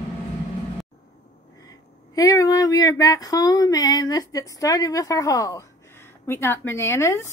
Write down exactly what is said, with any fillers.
Hey everyone, we are back home and let's get started with our haul. We got bananas,